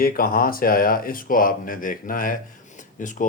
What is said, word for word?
ये कहाँ से आया, इसको आपने देखना है। इसको